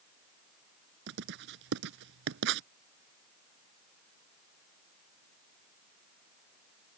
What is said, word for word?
(no speech)